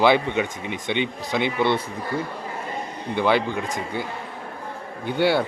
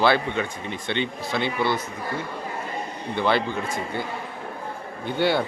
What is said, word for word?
வாய்ப்பு கிடச்சிருக்கு. இன்றைக்கி சரி சனி பிரதோஷத்துக்கு இந்த வாய்ப்பு கிடச்சிருக்கு. இதை